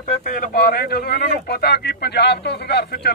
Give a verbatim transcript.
ਤੇ ਤੇਲ ਪਾ ਰਹੇ, ਜਦੋਂ ਇਹਨਾਂ ਨੂੰ ਪਤਾ ਕਿ ਪੰਜਾਬ ਤੋਂ ਸੰਘਰਸ਼ ਚੱਲ